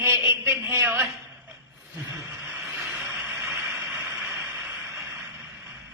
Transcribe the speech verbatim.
है, एक दिन है और